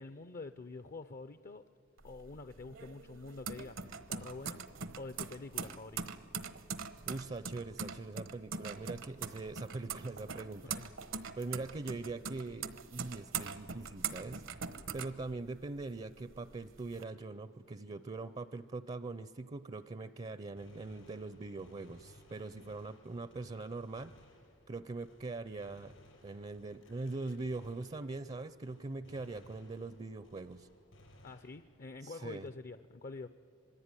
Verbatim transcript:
el mundo de tu videojuego favorito o uno que te guste mucho, un mundo que digas está re bueno, o de tu película favorita. Uy, está chévere, está chévere esa película, mira que ese, esa película, esa pregunta. Pues mira que yo diría que, y es que es difícil, ¿sabes? Pero también dependería qué papel tuviera yo, ¿no? Porque si yo tuviera un papel protagonístico, creo que me quedaría en el, en el de los videojuegos. Pero si fuera una, una persona normal, creo que me quedaría en el, de, en el de los videojuegos también, ¿sabes? Creo que me quedaría con el de los videojuegos. Ah, ¿sí? ¿En, en cuál sí. jueguito sería? ¿En cuál video?